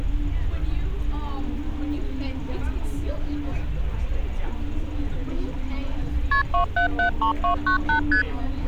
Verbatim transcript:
When you, um, when you pay, when you pay,